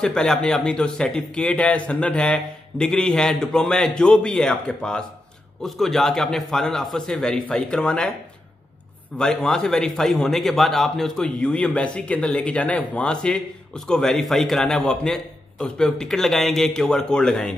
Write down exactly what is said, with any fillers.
सबसे पहले आपने अपनी तो सर्टिफिकेट है, सनद है, डिग्री है, डिप्लोमा है, जो भी है आपके पास, उसको जाके आपने फॉरेन ऑफिस से वेरीफाई करवाना है। वहां से वेरीफाई होने के बाद आपने उसको यूएई एम्बेसी के अंदर लेके जाना है, वहां से उसको वेरीफाई कराना है। वो अपने उस पर टिकट लगाएंगे, क्यूआर कोड लगाएंगे।